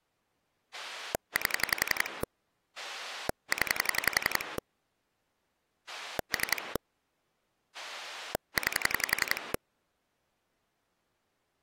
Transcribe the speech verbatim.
(no speech)